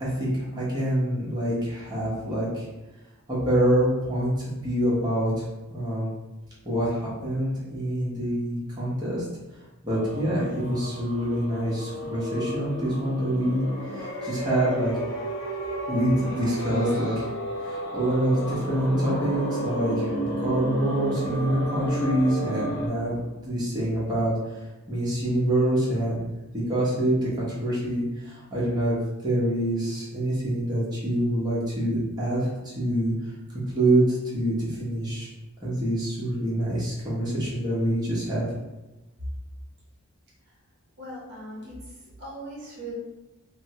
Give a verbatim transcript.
I think I can like have like a better point of view about um, what happened in the contest. But yeah, it was a really nice conversation. This one that we just had, like we discussed like a lot of different topics, like the card wars in other countries, and now this thing about Miss Universe and the gossip, the controversy. I don't know if there is anything that you would like to add to conclude to to finish uh, this really nice conversation that we just had. Well, um, it's always rude